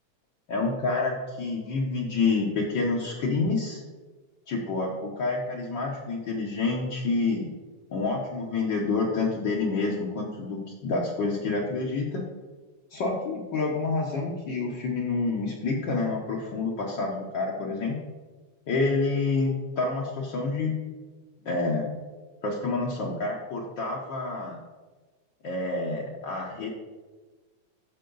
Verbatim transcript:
É um cara que vive de pequenos crimes. Tipo, a- o cara é carismático, inteligente, um ótimo vendedor, tanto dele mesmo quanto do que- das coisas que ele acredita. Só que, por alguma razão que o filme não explica, não aprofunda o passado do cara, por exemplo, ele tá numa situação de, é, pra você ter uma noção, o cara cortava é, a rede